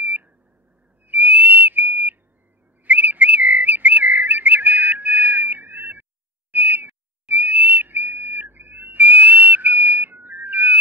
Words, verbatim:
(no speech)